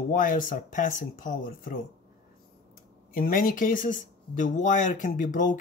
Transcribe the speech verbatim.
wires are passing power through. In many cases, the wire can be broken